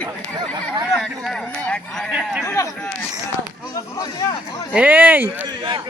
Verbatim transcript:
এই